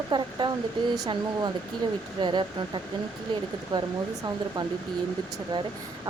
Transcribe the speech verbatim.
கரெக்டாக வந்துட்டு சண்முகம் அதை கீழே விட்டுறாரு. அப்புறம் டக்குன்னு கீழே எடுக்கிறதுக்கு வரும்போது சவுந்தரபாண்டி இப்படி எழுந்திரிச்சிடுறாரு.